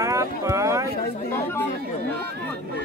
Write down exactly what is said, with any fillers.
Bye.